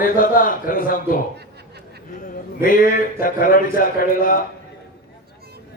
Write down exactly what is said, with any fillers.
दादा खरं सांगतो, मी त्या खराडीच्या आखाड्याला